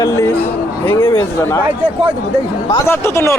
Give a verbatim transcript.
চল্লিশ ভেঙে বেচবে না, বাজার তো তো